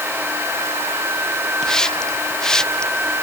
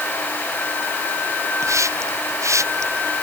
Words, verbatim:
(no speech)